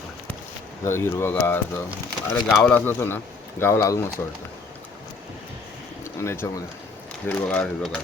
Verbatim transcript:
हिरवगार असं. अरे गावाला असलं असं ना, गावाला अजून मस्त वाटतं. आणि याच्यामध्ये हिरवगार हिरवगार